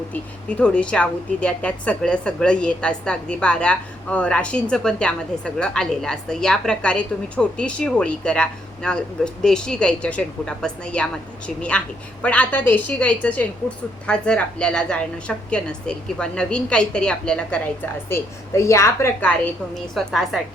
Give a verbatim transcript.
आहुती, ती थोडीशी आहुती द्या. त्यात सगळं सगळं येत असतं, अगदी बारा राशींचं पण त्यामध्ये सगळं आलेलं असतं. या प्रकारे तुम्ही छोटीशी होळी करा देशी गाईच्या शेणकुटापासून, या मताची मी आहे. पण आता देशी गाईचं शेणकूटसुद्धा जर आपल्याला जाणं शक्य नसेल किंवा नवीन काहीतरी आपल्याला करायचं असेल तर या प्रकारे तुम्ही स्वतःसाठी